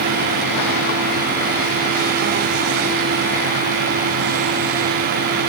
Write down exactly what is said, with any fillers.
(no speech)